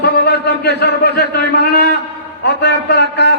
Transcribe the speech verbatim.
সাল্লাল্লাহু আলাইহি ওয়াসাল্লামকে সর্বশ্রেষ্ঠ মানা না, অতএব তারা